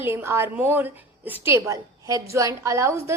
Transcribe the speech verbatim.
limb are more stable. Hip joint allows the